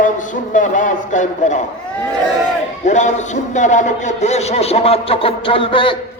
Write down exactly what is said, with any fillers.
কোরআন সুন্নাহ রাজ কায়েম করা। কোরআন সুন্নাহর আলোকে দেশ ও সমাজ যখন চলবে